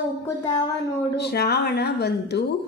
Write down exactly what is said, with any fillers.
ಉಕ್ಕುತಾವ ನೋಡು. ಶ್ರಾವಣ ಬಂತು,